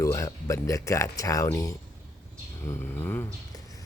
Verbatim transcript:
ดูครับบรรยากาศเช้านี้